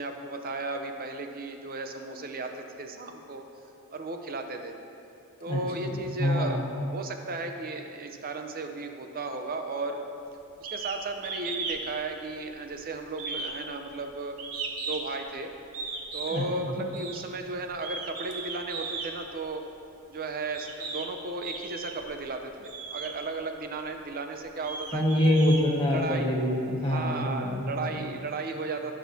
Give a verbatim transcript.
आपको बताया अभी पहले कि जो है समोसे ले आते थे शाम को और वो खिलाते थे। तो ये अच्छा। चीज़ हो सकता है कि इस कारण से भी होता होगा और उसके साथ-साथ मैंने ये भी देखा है कि जैसे हम लोग है ना मतलब दो भाई थे, तो अच्छा। मतलब कि उस समय जो है ना अगर कपड़े भी दिलाने होते थे ना तो जो है स दोनों को एक ही जैसा कपड़े दिलाते थे। अगर अलग-अलग दिनाने दिलाने से क्या होता था हाँ, कि ये बहुत लंबा लड़ाई चौड़ी हाँ, हाँ, हाँ, अच्छा। लड़ाई लड़ाई हो जाता